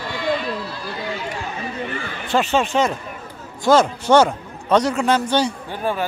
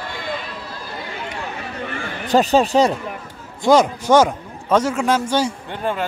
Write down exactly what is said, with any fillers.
Sir sir sir sir sir हजुरको नाम चाहिँ? मेरो नाम